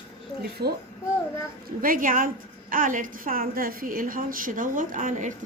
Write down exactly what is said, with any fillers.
لفوق وباقي عند اعلى ارتفاع عندها في الهالش دوت. اعلى ارتفاع